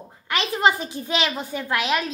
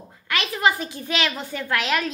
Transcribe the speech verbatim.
Aí, se você quiser, você vai ali